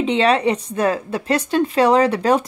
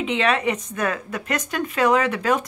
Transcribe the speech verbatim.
idea. It's the, the piston filler, the built